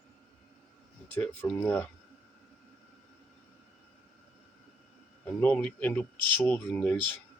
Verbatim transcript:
and take it from there. I normally end up soldering these